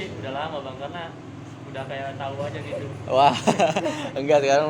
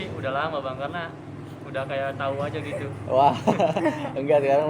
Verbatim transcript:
Udah lama Bang, karena udah kayak tahu aja gitu. Wah, enggak sekarang